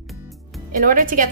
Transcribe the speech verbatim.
In order to get